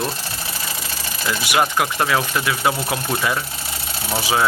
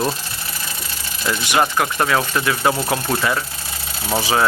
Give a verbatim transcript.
Rzadko kto miał wtedy w domu komputer. Może